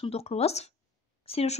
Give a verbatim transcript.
صندوق الوصف. سيروا